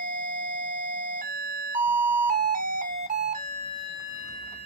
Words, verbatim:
(no speech)